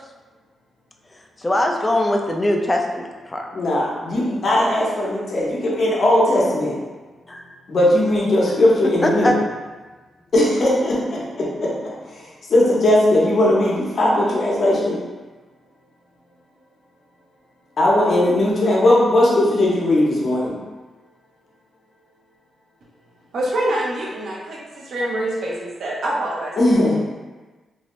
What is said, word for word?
So I was going with the New Testament part. No, you, I asked for the New Testament. You can be in the Old Testament, but you read your scripture in the New. Sister Jessica, you want to read the Bible translation? I went in the New Testament. What, what scripture did you read this morning? I was trying to unmute and I clicked Sister Anne Marie's face instead. I apologize.